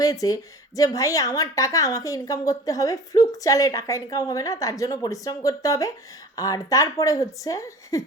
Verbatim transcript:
হয়েছে যে ভাই আমার টাকা আমাকে ইনকাম করতে হবে, ফ্লুক চালে টাকা ইনকাম হবে না, তার জন্য পরিশ্রম করতে হবে। আর তারপরে হচ্ছে